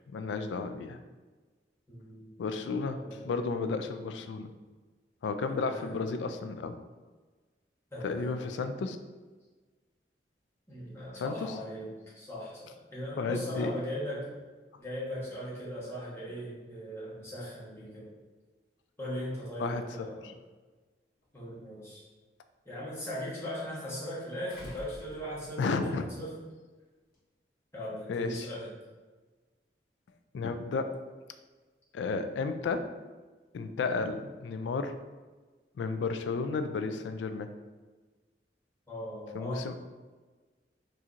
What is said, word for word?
ملناش دعوة بيها. برشلونة برضو ما بدأش في برشلونة، هو كان بيلعب في البرازيل أصلا الأول، تقريبا في سانتوس. مم. صح سانتوس عليك، صح صح كده. بص انا وأدي. بقى جايب لك جايب لك سؤال كده يا صاحبي، ايه آه، نسخن بيه كده. قول لي انت واحد طيب. آه، صفر قول ماشي. يا عم ما تستعجلش بقى عشان هخسرك في الاخر، ما تقعدش تقول لي واحد صفر و2 صفر. يلا اديني ماشي، السؤال انت. نبدأ. آه، إمتى انتقل نيمار من برشلونة لباريس سان جيرمان؟ اه في اه موسم